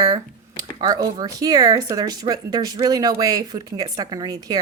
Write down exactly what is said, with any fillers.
are over here, so there's re there's really no way food can get stuck underneath here.